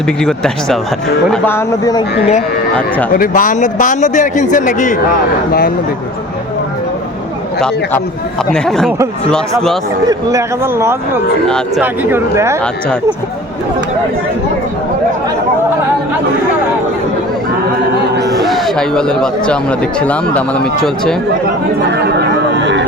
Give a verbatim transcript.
বিক্রি করতে আসছে আবার উনি বাহান্ন দিয়ে নাকি কিনে আচ্ছা উনি বাহান্ন বাহান্ন দিয়ে কিনছেন নাকি বাহান্ন দিয়ে আপনি লস লস লেখা লস বলছি আচ্ছা কি করু দে আচ্ছা আচ্ছা শাইওয়ালের বাচ্চা আমরা দেখছিলাম দামাদামি চলছে